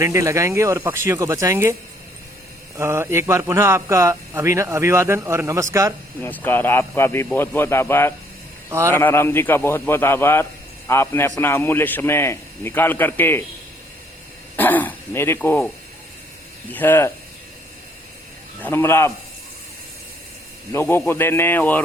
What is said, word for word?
परिंदे लगाएंगे और पक्षियों को बचाएंगे। एक बार पुनः आपका अभिवादन और नमस्कार। नमस्कार, आपका भी बहुत बहुत आभार और राणाराम जी का बहुत बहुत आभार। आपने अपना अमूल्य समय निकाल करके मेरे को यह धर्म लाभ लोगों को देने और